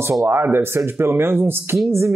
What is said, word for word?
solar deve ser de pelo menos uns quinze